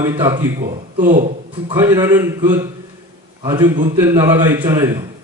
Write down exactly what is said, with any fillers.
딱 있고 또 북한이라는 그 아주 못된 나라가 있잖아요.